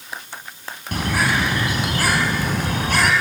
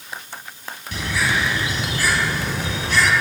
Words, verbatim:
(no speech)